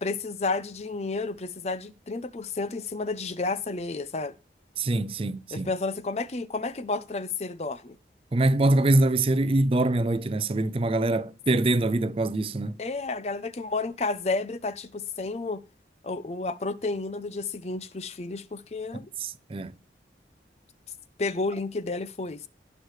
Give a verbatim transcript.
precisar de dinheiro, precisar de trinta por cento em cima da desgraça alheia, sabe? Sim, sim, Eu fico sim. pensando assim, como é que, como é que bota o travesseiro e dorme? Como é que bota a cabeça no travesseiro e dorme à noite, né? Sabendo que tem uma galera perdendo a vida por causa disso, né? É, a galera que mora em casebre tá, tipo, sem o, o- a proteína do dia seguinte pros filhos, porque Putz, é. pegou o link dela e foi.